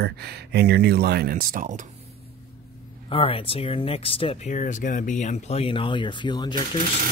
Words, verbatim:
and your new line installed. Alright, so your next step here is going to be unplugging all your fuel injectors.